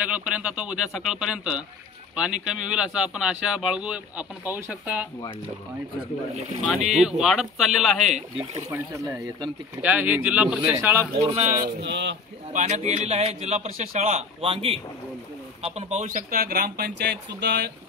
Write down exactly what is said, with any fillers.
सकाळपर्यंत आता उद्या सकाळपर्यंत पाणी कमी होईल असं आपण आशा बाळगू. आपण पाहू शकता पाणी वाढत चाललेलं आहे. त्या हे जिल्हा परिषद शाळा पूर्ण पाण्यात गेलेली आहे. जिल्हा परिषद शाळा वांगी आपण पाहू शकता. ग्रामपंचायत सुद्धा